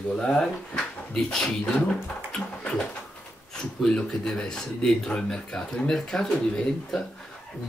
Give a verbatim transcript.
decidono tutto su quello che deve essere dentro il mercato. Il mercato diventa un